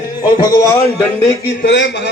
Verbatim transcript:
और भगवान डंडे की तरह